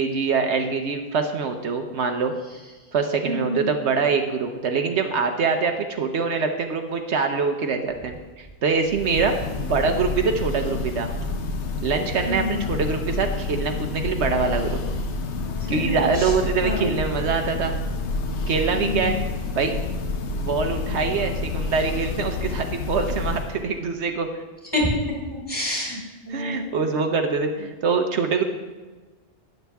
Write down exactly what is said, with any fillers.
KG या LKG first में होते हो, मान लो फर्स्ट सेकंड में होते हो, तब बड़ा एक ग्रुप था, लेकिन जब आते आते आपके छोटे होने लगते हैं ग्रुप, वो चार लोगों के रह जाते हैं। तो ऐसे ही मेरा बड़ा ग्रुप भी था, छोटा ग्रुप भी था। लंच करना है अपने छोटे ग्रुप के साथ, खेलना कूदने के लिए बड़ा वाला ग्रुप, क्योंकि ज़्यादा लोग होते थे भाई, खेलने में मज़ा आता था। खेलना भी क्या है भाई, बॉल उठाई है, सिकमदारी खेलते हैं, उसके साथ ही बॉल से मारते थे एक दूसरे को उस वो करते थे। तो छोटे ग्रुप